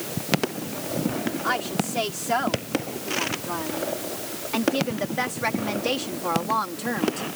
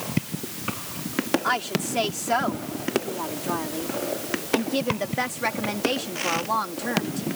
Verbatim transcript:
I should say so, he added dryly, and give him the best recommendation for a long term, too.